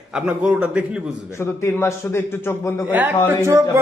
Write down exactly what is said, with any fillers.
আপনার গরুটা দেখলি বুঝবে। শুধু তিন মাস শুধু একটু চোখ বন্ধ করে খাওয়ালেই